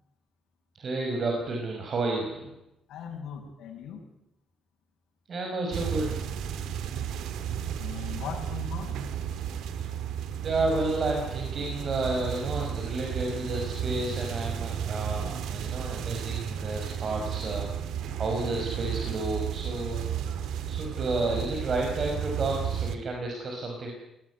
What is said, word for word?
Hey, good afternoon. How are you doing? I am good. And you? Yeah, I'm also good. Mm, what's going on? Yeah, well, I'm thinking, uh, you know, related to the space, and I'm, uh, you know, amazing the thoughts, uh, how the space looks. So, should uh, is it right time to talk so we can discuss something?